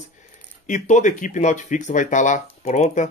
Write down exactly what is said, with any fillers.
e toda a equipe Nautifix vai estar lá pronta